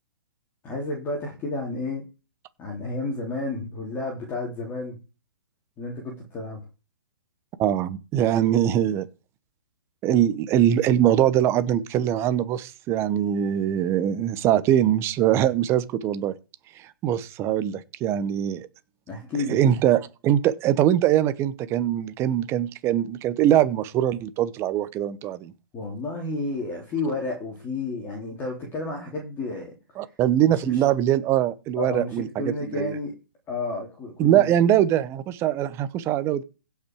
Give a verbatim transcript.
عايزك بقى تحكي لي عن ايه، عن ايام زمان واللعب بتاعت زمان اللي انت كنت بتلعبها. اه يعني ال- ال- الموضوع ده لو قعدنا نتكلم عنه بص يعني ساعتين مش مش هسكت والله. بص هقول لك يعني احكي لي كده. انت انت طب انت ايامك انت كان كان كان كان كانت ايه اللعبه المشهوره اللي بتقعدوا تلعبوها كده وانتوا قاعدين؟ والله في ورق وفي يعني انت بتتكلم عن حاجات ب... خلينا في مش مش اللعب اللي هي اه اه الورق مش والحاجات الكترونيك اللي هي. يعني. اه ك- كنا لا ب... يعني ده وده هنخش على هنخش على ده وده.